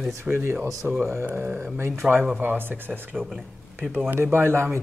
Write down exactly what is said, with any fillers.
It's really also a main driver of our success globally. People, when they buy Lamy,